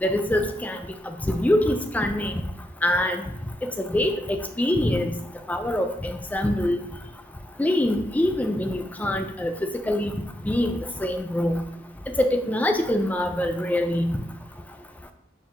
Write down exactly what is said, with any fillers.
The results can be absolutely stunning, and it's a way to experience the power of ensemble playing even when you can't uh, physically be in the same room. It's a technological marvel, really.